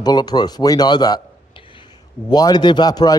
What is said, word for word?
Bulletproof. We know that. Why did the evaporator